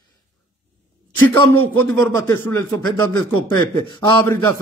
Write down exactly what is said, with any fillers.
Chicam nu codivorba te șulel, so pe dat de scopepe. Abri da